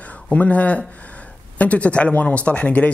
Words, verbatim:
ومنها أنتم تتعلمون المصطلح الإنجليزي